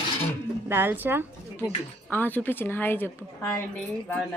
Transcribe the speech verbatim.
దాల్చా చూపించిన హాయ్ చెప్పు. హాయ్ అండి.